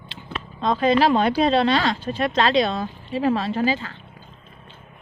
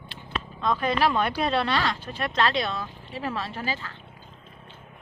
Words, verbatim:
OK， 那某一边的呢，吹吹杂流，这边忙成那场。